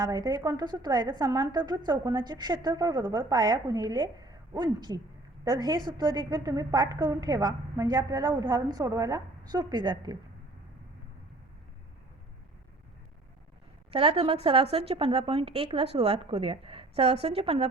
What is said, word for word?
आहे. तर हे कोणतं सूत्र आहे तर समांतरभुज चौकोनाचे क्षेत्रफळ बरोबर पाया गुणिले उंची. तर हे सूत्र देखील तुम्ही पाठ करून ठेवा म्हणजे आपल्याला उदाहरण सोडवायला सोपी जातील. चला तर मग सराव संच पंधरा पॉईंट एकला सुरुवात करूया. सराव संच पंधरा